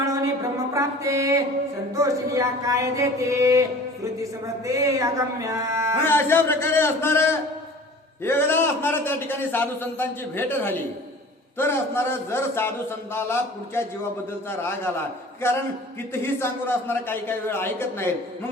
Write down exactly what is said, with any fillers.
ब्रह्मप्राप्ते संतोषिया काय देते श्रुती समजते अगम्या. अशा प्रकारे असणार एकदा असणार त्या ठिकाणी साधू संतांची भेट झाली तर असणार जर साधू संताला पुढच्या जीवाबद्दलचा राग आला कारण कितीही सांगून असणार काही काही वेळ ऐकत नाहीत.